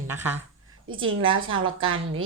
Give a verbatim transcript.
นะคะจริงๆแล้วชาวละกัน